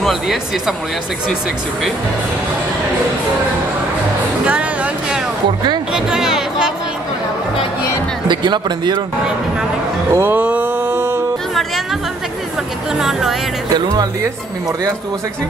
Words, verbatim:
uno al diez si esta mordida sexy es sexy, ¿ok? Yo le doy cero. ¿Por qué? Porque tú eres sexy con la boca llena. ¿De quién lo aprendieron? De mi mamá. Oh. Tus mordidas no son sexys porque tú no lo eres. ¿Del uno al diez mi mordida estuvo sexy?